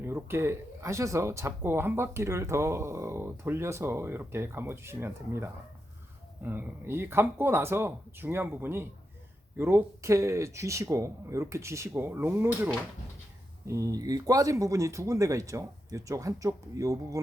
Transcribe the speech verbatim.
이렇게 하셔서 잡고 한 바퀴를 더 돌려서 이렇게 감아 주시면 됩니다. 음, 이 감고 나서 중요한 부분이 이렇게 쥐시고 이렇게 쥐시고 롱로드로 이, 이 꽈진 부분이 두 군데가 있죠. 이쪽 한쪽 이 부분